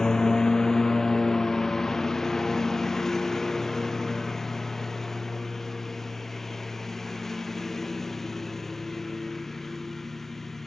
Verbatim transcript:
(no speech)